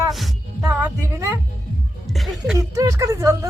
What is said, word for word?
দাওয়াত দিবি না? একটু করে জল